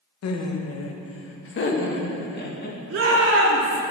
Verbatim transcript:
Lance!